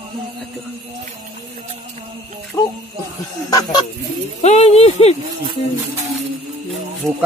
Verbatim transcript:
Aduh. Buka